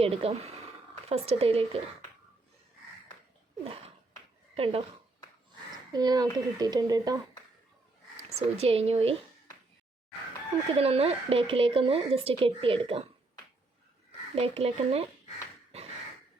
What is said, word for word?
എടുക്കാം. ഫസ്റ്റത്തേലേക്ക് കണ്ടോ, ഇങ്ങനെ നമുക്ക് കിട്ടിയിട്ടുണ്ട് കേട്ടോ. സൂചി കഴിഞ്ഞു പോയി. നമുക്കിതിനൊന്ന് ബാക്കിലേക്കൊന്ന് ജസ്റ്റ് കെട്ടിയെടുക്കാം. ബാക്കിലേക്കൊന്ന്